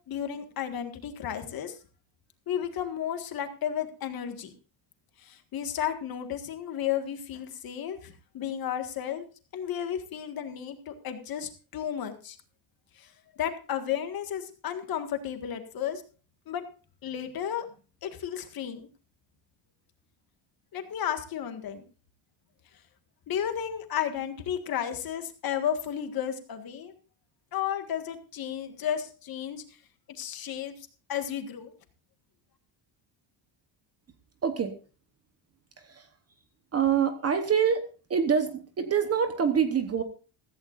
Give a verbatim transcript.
During identity crisis, we become more selective with energy. We start noticing where we feel safe being ourselves and where we feel the need to adjust too much. That awareness is uncomfortable at first, but later it feels freeing. Let me ask you one thing. Do you think identity crisis ever fully goes away? Or does it change just change its shapes as we grow? Okay. Uh, I feel it does it does not completely go.